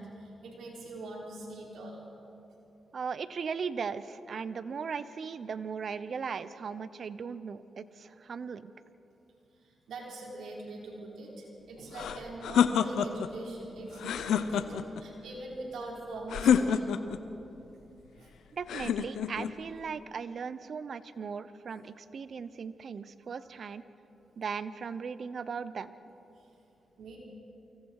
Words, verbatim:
It makes you want to see it all. Uh, it really does, and the more I see, the more I realize how much I don't know. It's humbling. That's a great way to put it. It's like an ongoing education, isn't it? Even without formal schooling. Definitely, I feel like I learn so much more from experiencing things firsthand than from reading about them. Me